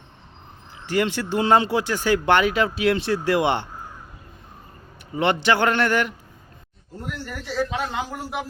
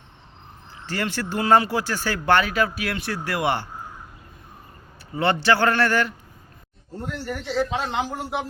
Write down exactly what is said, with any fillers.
টিএমসির দুর্নাম করছে, সেই বাড়িটাও টিএমসির দেওয়া। লজ্জা করে না এদের? কোনোদিন জেনেছে এই পাড়ার নাম বলুন তো আপনি?